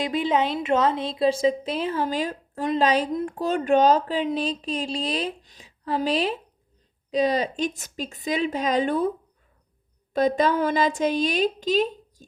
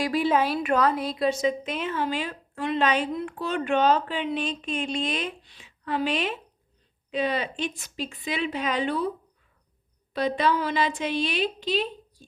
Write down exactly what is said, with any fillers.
भी line draw नहीं कर सकते हैं। हमें उन लाइन को ड्रॉ करने के लिए हमें इच पिक्सल वैल्यू पता होना चाहिए कि